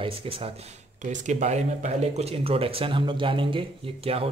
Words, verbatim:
इसके साथ। तो इसके बारे में पहले कुछ इंट्रोडक्शन हम लोग जानेंगे, ये क्या हो